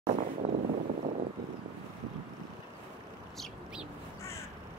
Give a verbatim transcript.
(no speech)